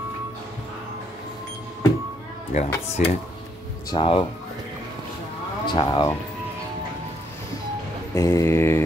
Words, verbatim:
Grazie. Ciao. Ciao. E